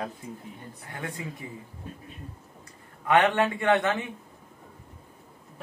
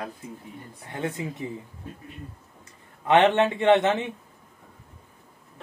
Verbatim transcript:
Helsinki. Ireland की राजधानी